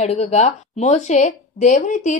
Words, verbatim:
అడుగగా మోషే దేవుని తీర్పు